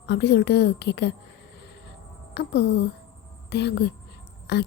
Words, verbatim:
அப்படி சொல்லிட்டு கேட்க, அப்போது தேங்கு